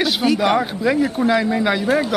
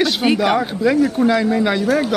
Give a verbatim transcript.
Vandaag breng je konijn mee naar je werk.